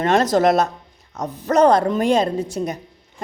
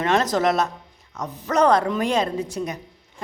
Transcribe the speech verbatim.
அதனால சொல்லலாம். அவ்வளோ அருமையாக இருந்துச்சுங்க.